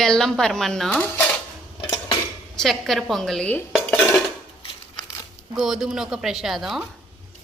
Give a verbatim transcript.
బెల్లం పరమన్నం, చక్కెర పొంగలి, గోధుమ నూక ప్రసాదం,